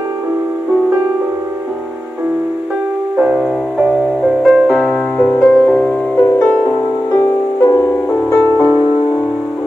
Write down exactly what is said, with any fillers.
(no speech)